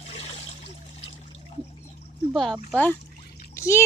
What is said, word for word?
বাবা কি